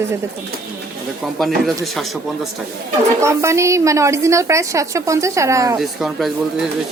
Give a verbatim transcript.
দেখুন কোম্পানির আছে সাতশো পঞ্চাশ টাকা। আচ্ছা কোম্পানি মানে অরিজিনাল প্রাইস সাতশো পঞ্চাশ আর ডিসকাউন্ট প্রাইস বলতে